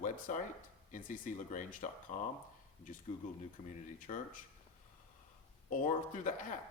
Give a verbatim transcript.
website, N C C LaGrange dot com, and just Google New Community Church, or through the app.